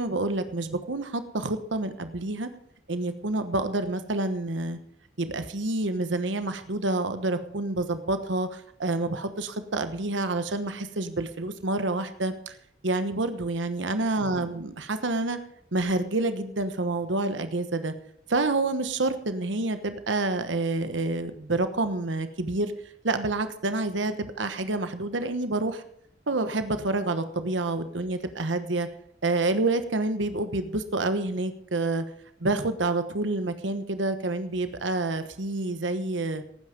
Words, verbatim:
باقول لك مش باكون حاطة خطة من قبليها، إن يكون باقدر مثلًا يبقى في ميزانية محدودة أقدر أكون باضبّطها، آآ ما باحطش خطة قبليها علشان ما أحسش بالفلوس مرّة واحدة، يعني برضه يعني أنا حاسة إن أنا مهرجلة جدًا في موضوع الأجازة ده، فهو مش شرط إن هي تبقى آآ آآ برقم كبير، لأ بالعكس ده أنا عايزاها تبقى حاجة محدودة، لإني باروح بابقى باحب أتفرّج على الطبيعة والدنيا تبقى هادية، آآ الولاد كمان بيبقوا بيتبسطوا أوي هناك، باخد على طول المكان كده كمان بيبقى فيه زي